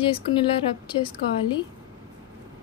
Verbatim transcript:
చేసుకుని ఇలా రబ్ చేసుకోవాలి.